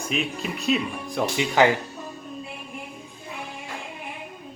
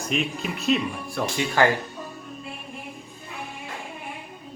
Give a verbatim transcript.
สีครีมๆออกสีไข่